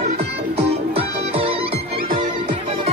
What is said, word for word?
(no speech)